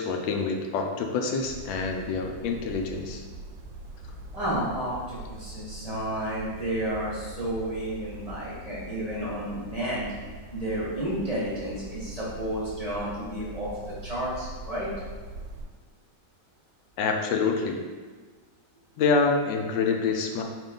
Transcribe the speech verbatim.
working with octopuses and their intelligence. Ah, octopuses, uh, they are so alien-like. uh, Even on land, their intelligence is supposed uh, to be off the charts, right? Absolutely. They are incredibly smart.